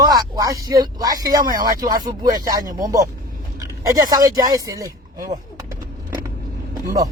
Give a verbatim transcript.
Wa wa se wa se yamo yan wa ti wa ṣubú ẹ sha ni mo nbo. Ẹ jẹ́ sáré ja esele. Nbo. Nbo.